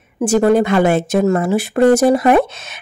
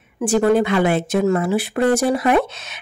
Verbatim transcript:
জীবনে ভালো একজন মানুষ প্রয়োজন হয়